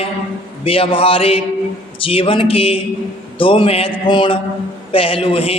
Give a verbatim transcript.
व्यावहारिक जीवन के दो महत्वपूर्ण पहलू हैं।